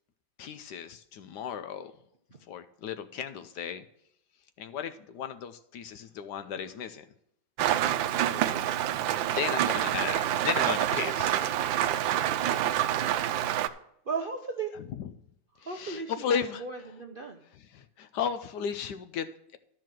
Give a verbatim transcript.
pieces tomorrow for Little Candles Day? And what if one of those pieces is the one that is missing? Then I'm gonna add, then I'm gonna pick. Well, hopefully, hopefully, Hopefully, she'll get more than them done. hopefully she will get